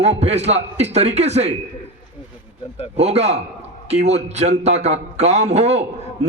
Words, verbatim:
वो फैसला इस तरीके से होगा कि वो जनता का काम हो।